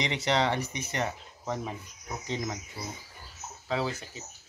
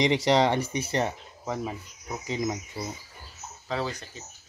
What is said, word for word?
Direk sa anesthesia, kuan man, prokin man. So para way sakit.